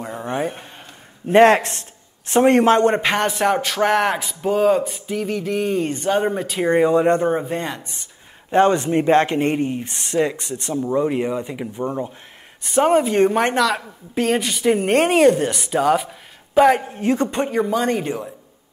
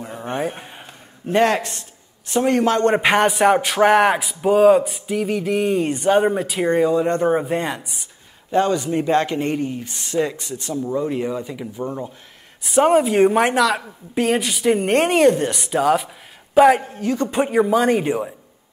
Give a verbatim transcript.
All right. Next, some of you might want to pass out tracts, books, D V Ds, other material at other events. That was me back in eighty-six at some rodeo, I think in Vernal. Some of you might not be interested in any of this stuff, but you could put your money to it.